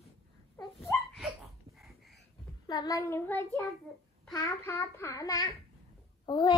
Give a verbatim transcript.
妈妈，你会这样子爬爬爬吗？我会。